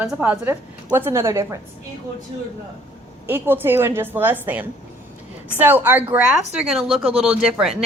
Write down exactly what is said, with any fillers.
One's a positive. What's another difference? Equal to and not. Equal to and just less than. So our graphs are going to look a little different.